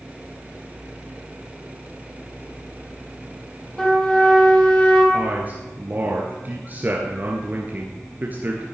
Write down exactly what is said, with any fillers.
Eyes, large, deep-set and unblinking, fixed their